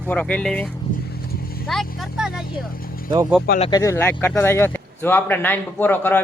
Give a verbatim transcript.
પૂરો કરી લેવી, લાઈક કરતા જાજો. તો ગોપાલ કીધું લાઈક કરતા જાજો. જો આપણે નાઈન પૂરો કરવા